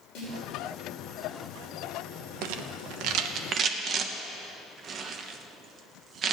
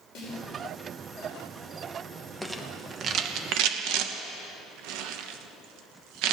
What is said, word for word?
(no speech)